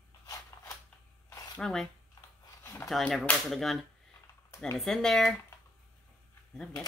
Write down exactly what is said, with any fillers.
Wrong way. Until I never work with a gun. Then it's in there. Then I'm getting